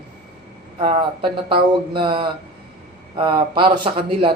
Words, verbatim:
uh, tinatawag na uh, para sa kanila